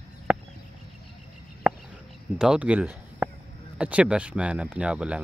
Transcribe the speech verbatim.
दाऊद गिल अच्छे बैट्समैन है पंजाब वाले।